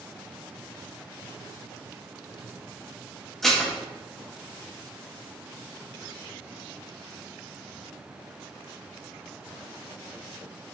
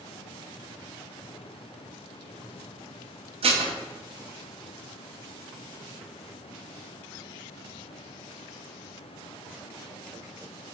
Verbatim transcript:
(no speech)